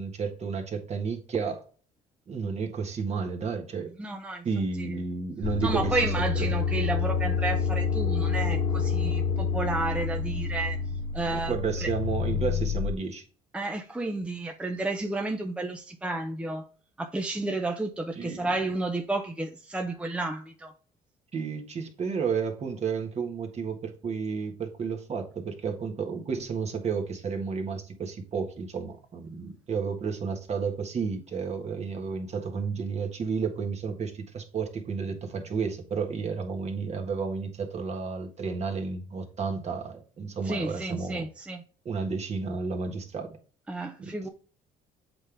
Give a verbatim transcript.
un certo, una certa nicchia non è così male, dai, cioè, No, no, infatti. sì, non No, dico ma che poi sia immagino che il sempre... lavoro che andrai a fare tu non è così popolare da dire. eh, Guarda, pre- siamo in classe siamo dieci. eh, e quindi prenderai sicuramente un bello stipendio, a prescindere da tutto, perché sarai Sì. uno dei pochi che sa di quell'ambito. Ci, ci spero e appunto è anche un motivo per cui, per cui l'ho fatto, perché appunto questo non sapevo che saremmo rimasti così pochi, insomma, mm, io avevo preso una strada così, cioè ho- avevo iniziato con ingegneria civile, poi mi sono piaciuti i trasporti, quindi ho detto faccio questo, però io eravamo ini- avevamo iniziato la, il triennale in ottanta, insomma, e Sì, ora sì, sì, siamo sì. una decina alla magistrale. Eh, Quindi, figu-